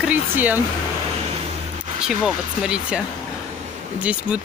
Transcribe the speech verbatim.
открытие. Чего? Вот смотрите. Здесь будут